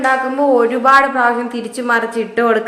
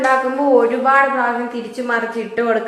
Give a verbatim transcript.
ഉണ്ടാക്കുമ്പോൾ ഒരുപാട് പ്രാവശ്യം തിരിച്ചു മറിച്ച് ഇട്ട് കൊടുക്കുക.